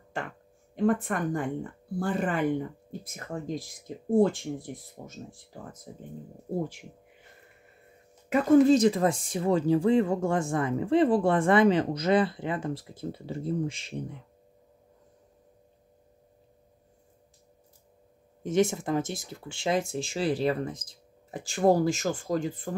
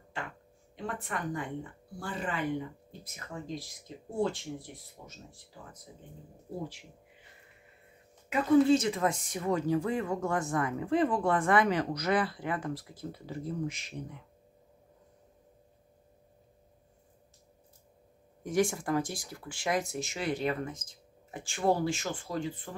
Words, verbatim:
так. Эмоционально, морально и психологически очень здесь сложная ситуация для него. Очень. Как он видит вас сегодня? Вы его глазами. Вы его глазами уже рядом с каким-то другим мужчиной. И здесь автоматически включается еще и ревность. От чего он еще сходит с ума?